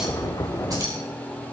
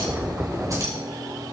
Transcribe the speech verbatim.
(no speech)